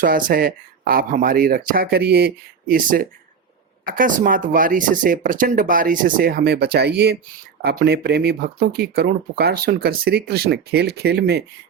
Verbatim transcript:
विश्वास है, आप हमारी रक्षा करिए। इस अकस्मात बारिश से, प्रचंड बारिश से हमें बचाइए। अपने प्रेमी भक्तों की करुण पुकार सुनकर श्री कृष्ण खेल खेल में